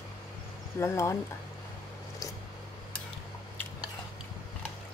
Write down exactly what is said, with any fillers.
ร้อนๆ